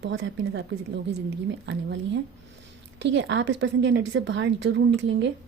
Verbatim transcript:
बहुत हैप्पीनेस आपके लोगों की ज़िंदगी में आने वाली है। ठीक है, आप इस पर्सन की एनर्जी से बाहर जरूर निकलेंगे।